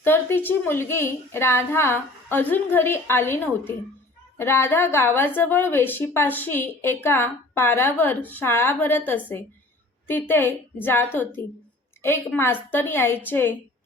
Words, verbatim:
तर तिची मुलगी राधा अजून घरी आली नव्हती. राधा गावाजवळ वेशीपाशी एका पारावर शाळा भरत असे. तिथे जात होती. एक मास्तर यायचे